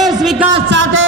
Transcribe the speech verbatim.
વિકાસ સાથે